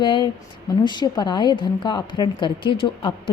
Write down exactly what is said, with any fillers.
वह मनुष्य पराये धन का अपहरण करके जो अप्रिय